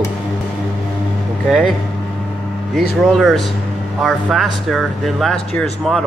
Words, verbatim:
Okay, these rollers are faster than last year's model.